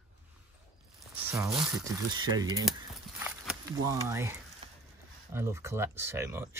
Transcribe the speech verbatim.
So I wanted to just show you why I love Colette so much.